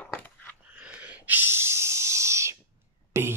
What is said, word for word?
Shh. Be